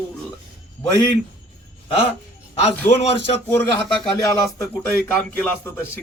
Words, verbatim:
बहीण हा आज दोन वर्षात पोरगा हाताखाली आला असतं, कुठेही काम केलं असतं तर